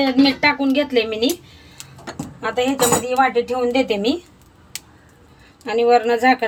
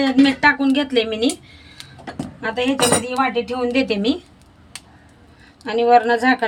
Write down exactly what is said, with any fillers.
मीठ टाकून घेतले मी. आता ह्याच्यामध्ये वाटी ठेवून देते मी आणि वरनं झाकण